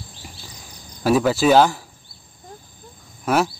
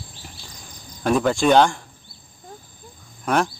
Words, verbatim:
Ganti baju ya. Hah?